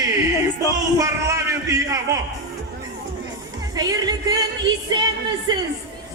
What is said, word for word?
Bu parlament iyi ama. Hayırlı gün, ister misiniz?